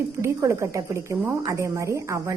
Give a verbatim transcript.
எப்படி கொழுக்கட்டை பிடிக்குமோ அதே மாதிரி அவல்